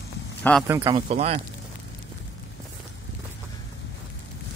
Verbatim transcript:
Ha, Tymka Mikołaja.